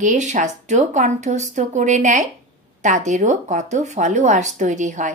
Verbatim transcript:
কে শাস্ত্র কণ্ঠস্থ করে নেয় তাদেরও কত ফলোয়ার্স তৈরি হয়।